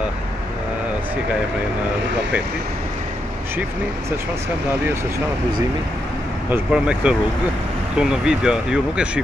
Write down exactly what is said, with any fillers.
Si ka emri në rruga Peti. Shifni se çfarë skandali është, se çfarë abuzimi është bërë me këtë rrugë. Këtu në video ju nuk e shifni.